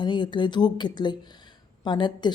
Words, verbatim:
आणि घेतलं आहे, धोक घेतलं आहे पाण्यात ते